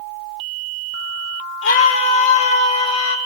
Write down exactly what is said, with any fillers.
(no speech)